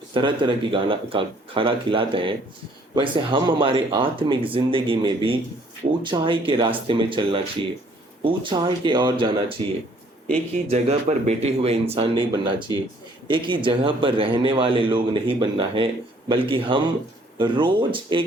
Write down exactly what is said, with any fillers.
तरह तरह की गाना का खाना खिलाते हैं, वैसे हम हमारे आत्मिक जिंदगी में भी ऊंचाई के रास्ते में चलना चाहिए, ऊंचाई के ओर जाना चाहिए। एक ही जगह पर बैठे हुए इंसान नहीं बनना चाहिए, एक ही जगह पर रहने वाले लोग नहीं बनना है, बल्कि हम रोज एक